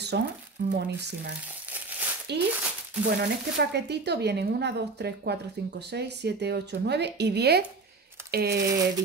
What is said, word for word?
son monísimas. Y bueno, en este paquetito vienen una, dos, tres, cuatro, cinco, seis, siete, ocho, nueve y diez eh,